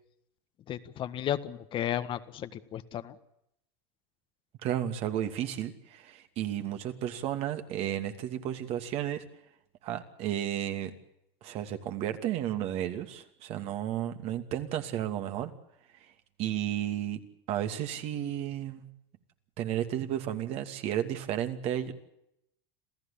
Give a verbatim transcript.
de tu familia como que es una cosa que cuesta, ¿no? Claro, es algo difícil y muchas personas eh, en este tipo de situaciones ah, eh, o sea, se convierten en uno de ellos, o sea, no, no intentan ser algo mejor y a veces sí tener este tipo de familia, si eres diferente a ellos,